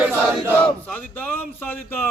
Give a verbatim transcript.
సాధిద్దాం సాధిద్దాం సాధిద్దాం